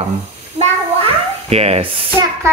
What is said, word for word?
Bawang. Yes.